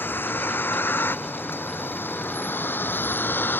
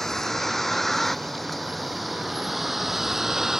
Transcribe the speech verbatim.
(no speech)